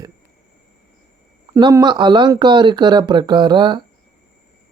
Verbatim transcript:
ನಮ್ಮ ಅಲಂಕಾರಿಕರ ಪ್ರಕಾರ